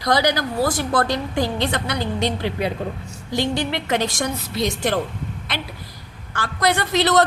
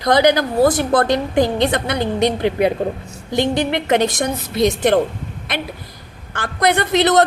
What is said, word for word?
Third and the most important thing is अपना LinkedIn prepare करो, LinkedIn में connections भेजते रहो। एंड आपको ऐसा फील होगा